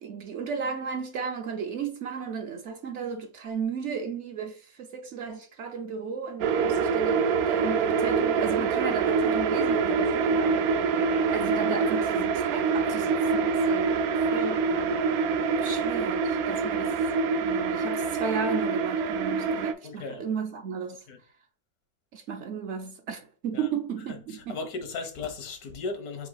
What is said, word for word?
irgendwie die Unterlagen waren nicht da, man konnte eh nichts machen und dann saß man da so total müde irgendwie bei für sechsunddreißig Grad im Büro und muss sich dann da Zeitung, also man kann ja dann auch Zeitung lesen oder was auch immer. Also dann da einfach diese Zeit abzusitzen, ist so voll bescheuert, dass man das, ich habe es zwei Jahre nur gemacht und dann habe ich gesagt, ich mache okay. irgendwas anderes. Okay. Ich mache irgendwas. Ja. Aber okay, das heißt, du hast es studiert und dann hast